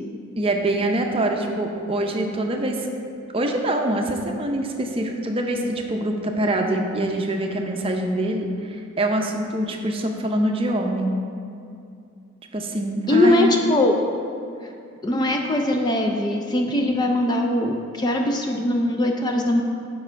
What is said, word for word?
E é bem aleatório, tipo, hoje toda vez. Hoje não, essa semana em específico, toda vez que tipo, o grupo tá parado e a gente vai ver que a mensagem dele é um assunto, tipo, só falando de homem. Tipo assim. E não é tipo. Não é coisa leve. Sempre ele vai mandar o pior absurdo no mundo oito horas da manhã.